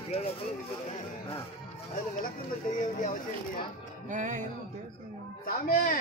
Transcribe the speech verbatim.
அதுல விளக்கங்கள் தெரிய வேண்டிய அவசியம் இல்லையா சாமி?